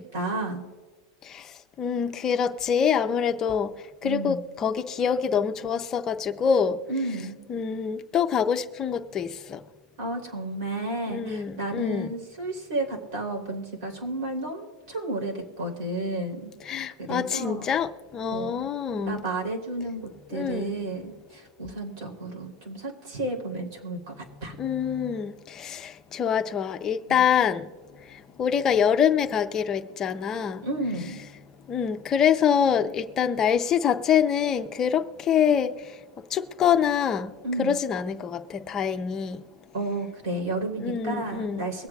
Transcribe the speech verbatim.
있다. 음, 그렇지. 아무래도. 그리고 음, 거기 기억이 너무 좋았어가지고, 음. 음, 또 가고 싶은 것도 있어. 어, 정말 음, 나는 음. 스위스에 갔다 와본 지가 정말 엄청 오래됐거든. 아, 그래서 진짜? 어, 나 어, 말해주는 음, 곳들을 우선적으로 좀 서치해 보면 좋을 것 같아. 음. 좋아, 좋아. 일단, 우리가 여름에 가기로 했잖아. 음, 음, 그래서 일단 날씨 자체는 그렇게 막 춥거나 음. 그러진 않을 것 같아, 다행히. 어, 그래. 음, 여름이니까 음. 날씨가